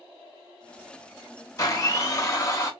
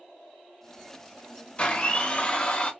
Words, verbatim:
(no speech)